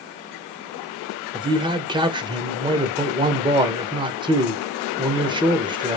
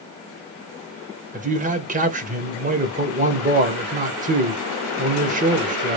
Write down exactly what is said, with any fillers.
If you had captured him, you might have put one bar, if not two, on your shoulder strap.